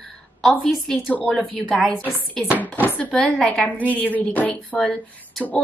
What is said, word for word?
Obviously, to all of you guys, this is impossible. Like, I'm really, really grateful to all